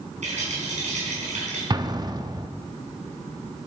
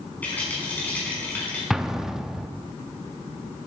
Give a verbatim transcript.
(no speech)